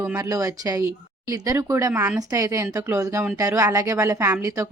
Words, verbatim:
రూమర్లు వచ్చాయి. వీళ్ళిద్దరూ కూడా మానస్తో అయితే ఎంతో క్లోజ్గా ఉంటారు. అలాగే వాళ్ళ ఫ్యామిలీతో